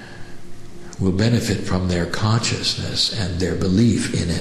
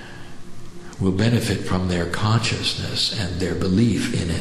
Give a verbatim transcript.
will benefit from their consciousness and their belief in it.